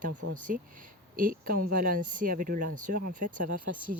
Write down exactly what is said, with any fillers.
enfoncé. Et quand on va lancer avec le lanceur, en fait, ça va faciliter.